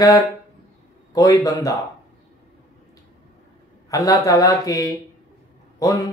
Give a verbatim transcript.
अगर कोई बंदा अल्लाह ताला की उन